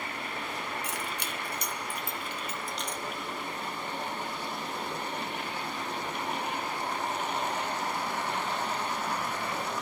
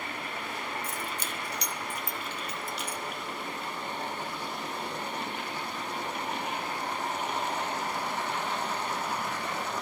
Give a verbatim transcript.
(no speech)